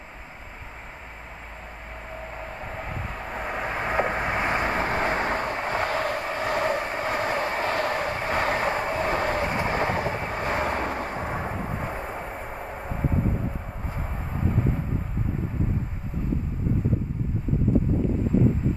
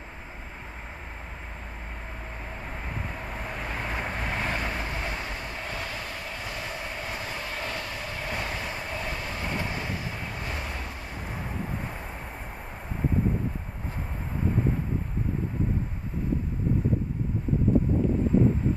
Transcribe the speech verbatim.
(no speech)